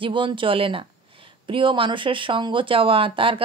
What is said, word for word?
জীবন চলে না। প্রিয় মানুষের সঙ্গ চাওয়া, তার